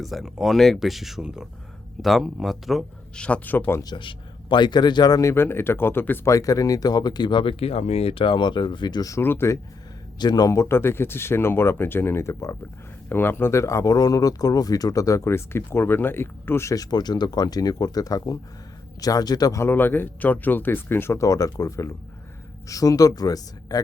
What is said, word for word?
Design, অনেক বেশি সুন্দর। দাম মাত্র সাতশো পঞ্চাশ। পাইকারি যারা নেবেন, এটা কত পিস পাইকারি নিতে হবে, কিভাবে কি, আমি এটা আমাদের ভিডিও শুরুতে যে নম্বরটা দেখেছি সেই নম্বর আপনি জেনে নিতে পারবেন। এবং আপনাদের আবারও অনুরোধ করব, ভিডিওটা দয়া করে স্কিপ করবেন না, একটু শেষ পর্যন্ত কন্টিনিউ করতে থাকুন। যার যেটা ভালো লাগে চট চলতে স্ক্রিনশটে অর্ডার করে ফেলুন। সুন্দর ড্রেস,